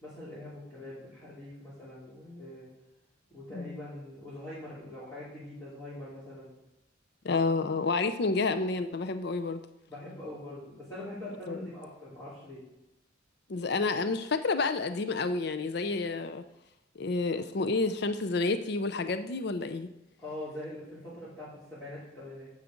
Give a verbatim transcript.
مثلا الارهاب والكباب والحريف مثلا و... وتقريبا وزهايمر، لو حاجات جديده زهايمر مثلا. اه آه، وعريس من جهة أمنية أنا بحبه قوي برضه. بحب قوي برضه، بس انا بحب الافلام القديمه اكتر، معرفش ليه. ز- أنا مش فاكرة بقى القديم قوي يعني زي آه، آه، اسمه ايه، الشمس الزناتي والحاجات دي ولا ايه؟ اه، زي اللي في الفتره بتاعته السبعينات والثمانينات.